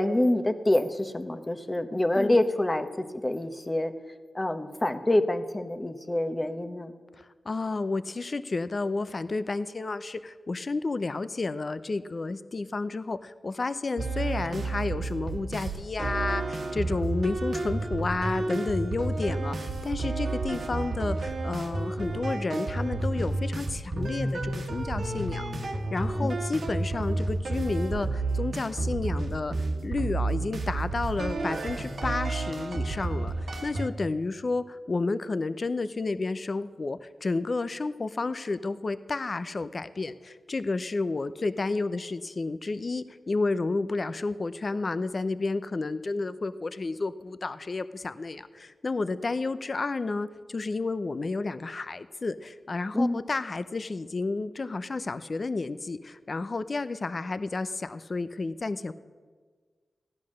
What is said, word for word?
你的点是什么？就是有没有列出来自己的一些，嗯，反对搬迁的一些原因呢？啊，我其实觉得我反对搬迁啊，是我深度了解了这个地方之后，我发现虽然它有什么物价低呀，这种民风淳朴啊等等优点啊，但是这个地方的呃很多人他们都有非常强烈的这个宗教信仰，然后基本上这个居民的宗教信仰的率啊，已经达到了百分之八十以上了，那就等于说我们可能真的去那边生活，整个生活方式都会大受改变，这个是我最担忧的事情之一。因为融入不了生活圈嘛，那在那边可能真的会活成一座孤岛，谁也不想那样。那我的担忧之二呢，就是因为我们有两个孩子，呃，然后大孩子是已经正好上小学的年纪，然后第二个小孩还比较小，所以可以暂且